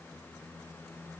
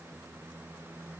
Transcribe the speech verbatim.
(no speech)